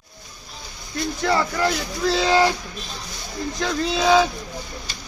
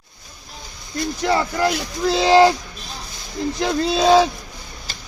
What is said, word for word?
तीनशे अकरा एकवीस तीनशे वीस